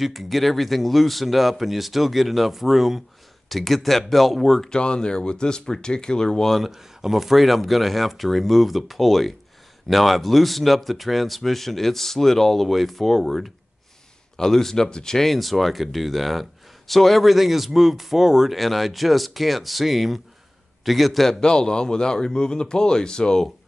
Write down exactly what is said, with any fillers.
you can get everything loosened up and you still get enough room to get that belt worked on there. With this particular one, I'm afraid I'm going to have to remove the pulley. Now I've loosened up the transmission. It's slid all the way forward. I loosened up the chain so I could do that. So everything is moved forward, and I just can't seem to get that belt on without removing the pulley. So